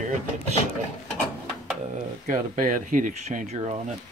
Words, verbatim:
here that's uh, uh, got a bad heat exchanger on it.